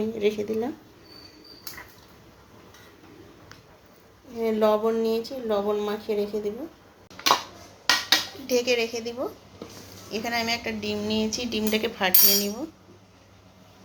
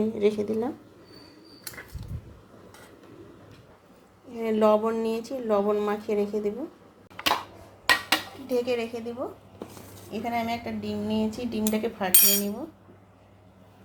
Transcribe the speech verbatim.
রেখে দিলাম। লবণ নিয়েছি, লবণ মাখিয়ে রেখে দেব, ঢেকে রেখে দেব। এখানে আমি একটা ডিম নিয়েছি, ডিমটাকে ফাটিয়ে নিব।